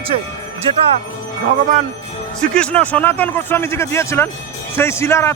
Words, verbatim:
যেটা ভগবান শ্রীকৃষ্ণ সনাতন গোস্বামীজিকে দিয়েছিলেন সেই শিলার